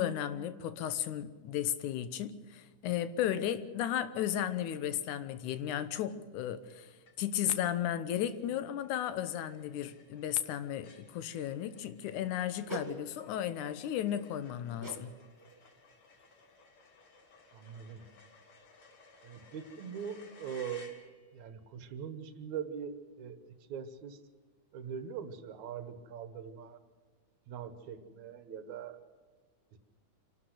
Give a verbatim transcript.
önemli potasyum desteği için. E, böyle daha özenli bir beslenme diyelim. Yani çok e, titizlenmen gerekmiyor ama daha özenli bir beslenme koşuya yönelik. Çünkü enerji kaybediyorsun. O enerjiyi yerine koyman lazım. Anladım. Peki bu e, yani koşunun dışında bir e, egzersiz öneriliyor mu? Mesela ağırlık kaldırma, şınav çekme ya da